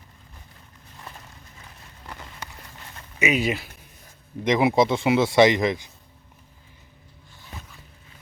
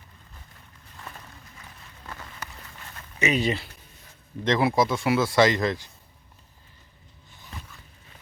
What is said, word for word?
এই যে দেখুন কত সুন্দর সাইজ হয়েছে।